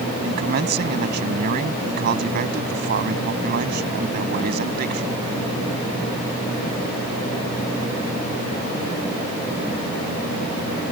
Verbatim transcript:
Commencing in engineering, he cultivated the farming population and their ways and diction.